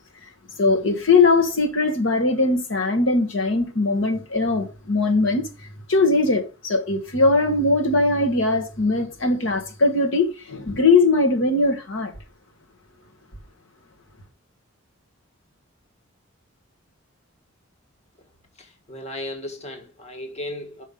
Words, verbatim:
So if we love secrets buried in sand and giant moment, you know, monuments, choose Egypt. So if you are moved by ideas, myths, and classical beauty, Greece might win your heart. Well, I understand. I can.